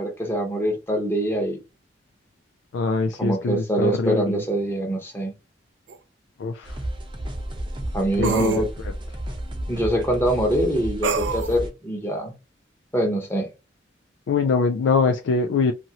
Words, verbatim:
que se va a morir tal día y Ay, sí, es como que que eso está estaría esperando horrible. ese día, no sé. Uf, A mí sí, sí, es no, fuerte. yo sé cuándo va a morir y yo sé qué hacer y ya, pues no sé. Uy, no, me- no, es que, uy,